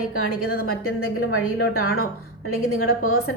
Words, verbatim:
കാണിക്കുന്നത് മറ്റെന്തെങ്കിലും വഴിയിലോട്ടാണോ, അല്ലെങ്കിൽ നിങ്ങളുടെ പേഴ്സൺ